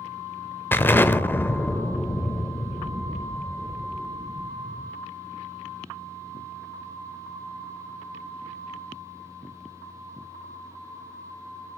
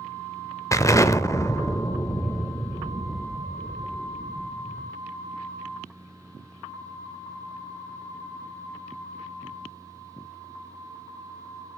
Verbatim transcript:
(no speech)